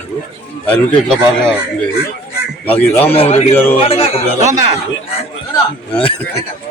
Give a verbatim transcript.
ఆయన ఉంటే ఇంకా బాగా ఉండేది. మాకు ఈ రామ్మోహన్ రెడ్డి గారు